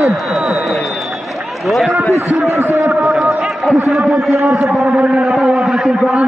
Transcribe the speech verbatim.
सुंदर से प्यार से बड़ा लगा हुआ